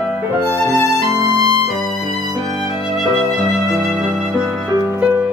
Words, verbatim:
(no speech)